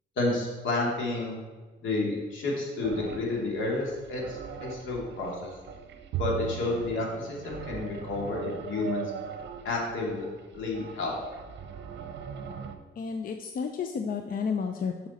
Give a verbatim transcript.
Transplanting the shoots to depleted the earliest, it's a slow process, but it shows the ecosystem can recover if humans actively help. And it's not just about animals or